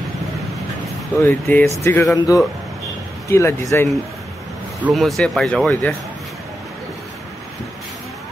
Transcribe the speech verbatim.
तो ये sticker kan तो तीला डिजाइन लोमो से पाई जाओ इधर